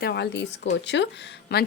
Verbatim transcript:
వాళ్ళు తీసుకోవచ్చు. మంచి